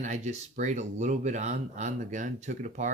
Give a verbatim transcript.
I just sprayed a little bit on, on the gun, took it apart.